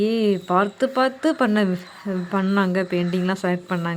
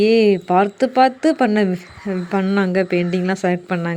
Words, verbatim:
ஏ பார்த்து பார்த்து பண்ண பண்ணாங்க பெயிண்டிங்லாம் செலக்ட் பண்ணாங்க.